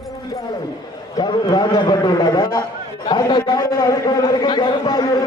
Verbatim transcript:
cover வாங்கப்பட்டுள்ளதா அந்த காலையில் அழைக்கிறதற்கு கருப்பாக